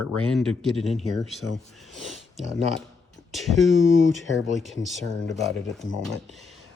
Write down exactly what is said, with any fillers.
ran to get it in here, so uh, not too terribly concerned about it at the moment.